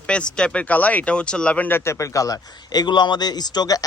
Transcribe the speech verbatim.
Paste টাইপের colour, এটা হচ্ছে ল্যাভেন্ডার টাইপের কালার। এগুলো আমাদের স্টকে